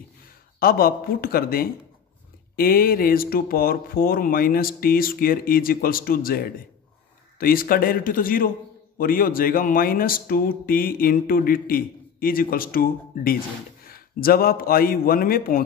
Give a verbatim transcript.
अब आप पुट कर दें ए raise to power four minus T square is equals to Z, तो इसका डेरिवेटिव तो जीरो और ये हो जाएगा minus two T into D T is equals to D Z. जब आप आई वन में पहुंच